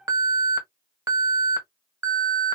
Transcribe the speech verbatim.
(no speech)